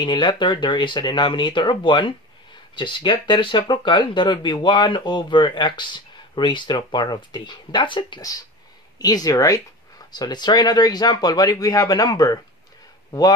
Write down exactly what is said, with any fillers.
any letter, there is a denominator of one. Just get the reciprocal. That would be one over x raised to the power of three. That's it, class. Easy, right? So let's try another example. What if we have a number